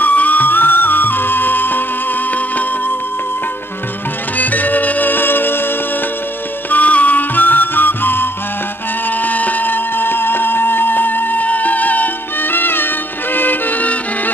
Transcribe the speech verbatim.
(no speech)